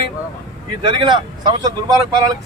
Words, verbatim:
ఈ జరిగిన సంస్థ దుర్మార్గ పాలనకు